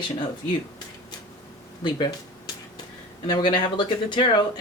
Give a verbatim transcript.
of you, Libra. And then we're going to have a look at the tarot